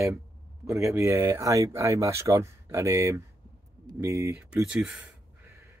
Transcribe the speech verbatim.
Um, I'm going to get my uh, eye, eye mask on and um, my Bluetooth